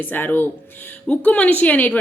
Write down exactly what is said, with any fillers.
చేశారు. ఉక్కు మనిషి అనేటువంటి